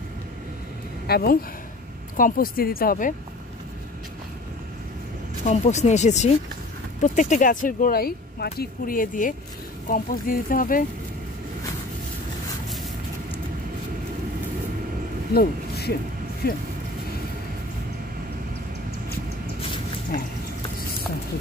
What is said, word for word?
এবং কম্পোস্ট দিয়ে দিতে হবে। কম্পোস্ট নিয়ে এসেছি। প্রত্যেকটা গাছের গোড়ায় মাটি কুড়িয়ে দিয়ে কম্পোস্ট দিয়ে দিতে হবে। হ্যাঁ